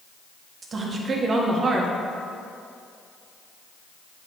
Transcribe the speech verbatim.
Staunch cricket on the hearth.